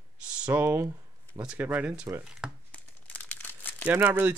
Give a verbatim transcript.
So let's get right into it. Yeah, I'm not really